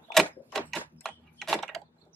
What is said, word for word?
(no speech)